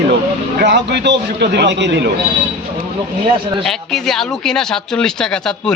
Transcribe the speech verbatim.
গ্রাহকই তো অভিযোগটা দিল, অনেকেই দিল। এক কেজি আলু কিনা সাতচল্লিশ টাকা চাঁদপুর।